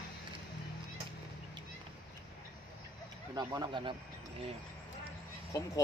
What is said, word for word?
พี่น้องมองน้ำกันครับนี่ขม